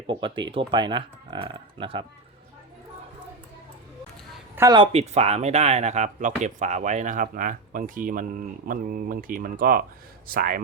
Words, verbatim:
ปกติทั่วไปนะอ่านะครับถ้าเราปิดฝาไม่ได้นะครับเราเก็บฝาไว้นะครับนะบางทีมันมันบางทีมันก็สาย